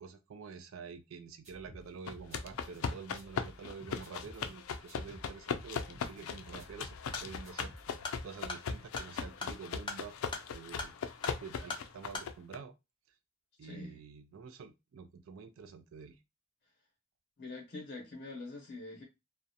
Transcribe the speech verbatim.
cosas como esa y que ni siquiera la catalogue como rap, pero todo el mundo la catalogue como rapero, es súper interesante porque implica que un rapero se está pudiendo hacer cosas distintas que no sea el típico boom bap que, al que estamos acostumbrados. Y sí. no, eso lo encuentro muy interesante de él. Mira que ya que me hablas así de